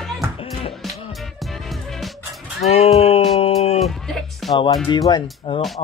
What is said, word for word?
Oh! Ah, one v one. Ano?